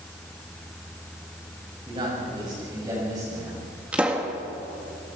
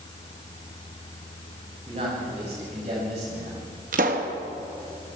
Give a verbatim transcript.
Do not waste again this now.